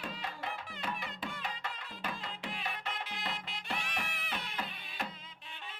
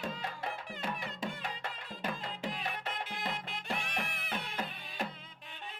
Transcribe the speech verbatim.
(no speech)